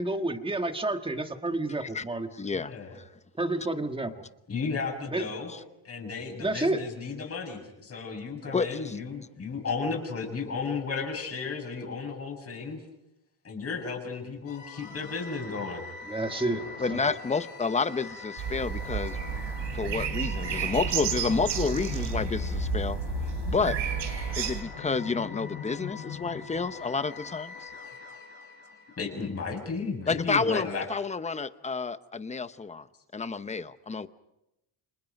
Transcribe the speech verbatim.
go with it. Yeah, like Shark Tank. That's a perfect example, Marley. Yeah. yeah. Perfect fucking example. You have the dough, and they the That's business it. need the money. So you come but, in, you you own the pl- you own whatever shares, or you own the whole thing, and you're helping people keep their business going. That's it. But not most. A lot of businesses fail because for what reasons? There's a multiple. There's a multiple reasons why businesses fail, but is it because you don't know the business is why it fails a lot of the times? It might be. Like if I want to, if I want to run a, a a nail salon and I'm a male, I'm a